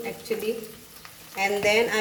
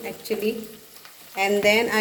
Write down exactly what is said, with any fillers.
actually, and then I